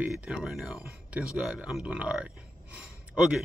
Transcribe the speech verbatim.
And right now, thanks God, I'm doing all right. Okay.